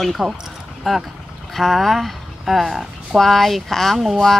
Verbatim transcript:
คนเขาขาควายขางัว